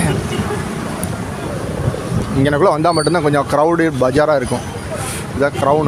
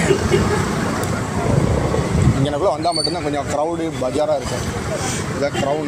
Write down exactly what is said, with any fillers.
இங்கனக்குள்ளே வந்தால் மட்டும்தான் கொஞ்சம் க்ரௌடு பஜாராக இருக்கும். இதான் க்ரௌடு.